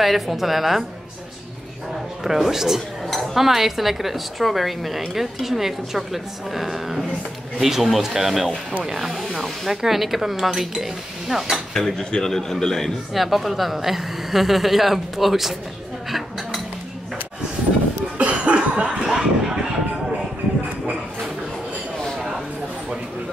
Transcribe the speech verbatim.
Bij de Fontanella. Proost. Mama heeft een lekkere strawberry merengue. Tijan heeft een chocolate... Uh... hazelnoot karamel. Oh ja, nou lekker. En ik heb een Marie cake. Nou. Eigenlijk dus weer aan de, aan de lijn. Hè? Ja, papa doet aan de lijn. Ja, proost.